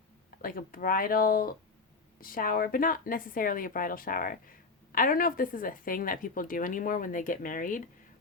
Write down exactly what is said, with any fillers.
like a bridal shower, but not necessarily a bridal shower. I don't know if this is a thing that people do anymore when they get married,